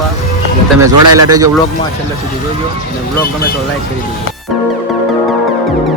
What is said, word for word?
તમે જોડાયેલા રહેજો બ્લોગમાં, છેલ્લે સુધી જોજો અને બ્લોગ ગમે તો લાઈક કરી દેજો.